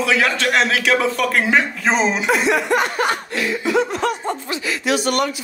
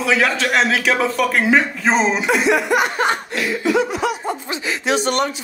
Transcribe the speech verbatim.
een jantje en ik heb een fucking miljoen. Wat was dat voor... Dit was de langste